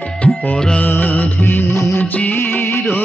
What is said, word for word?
পরাধীন চির